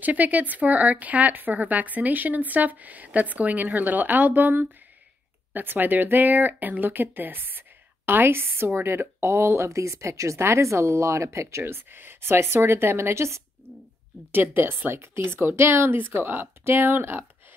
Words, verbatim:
certificates for our cat for her vaccination and stuff. That's going in her little album. That's why they're there. And look at this. I sorted all of these pictures. That is a lot of pictures. So I sorted them and I just did this. Like these go down, these go up, down, up.